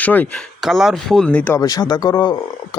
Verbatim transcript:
অবশ্যই কালারফুল নিতে হবে, সাদা করো